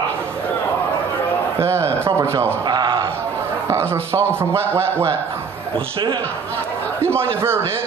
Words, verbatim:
Yeah, proper job. Ah. That was a song from Wet, Wet, Wet. What's it? You might have heard it.